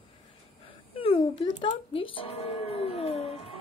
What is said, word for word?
Nobel baut nicht.